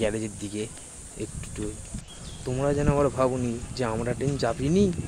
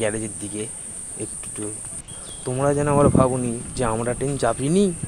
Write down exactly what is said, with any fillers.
গ্যারেজের দিকে একটু। তোমরা যেন আবার ভাবনি যে আমরা ট্রেন চাপিনি।